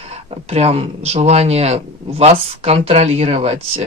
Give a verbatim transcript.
прям желание вас контролировать,